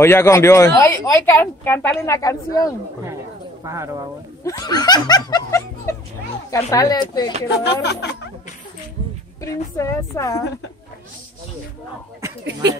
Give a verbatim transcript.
Oye, cambió. Hoy, hoy can, cantarle una canción. Pájaro ahora. Cantarle este, quiero ver. Princesa.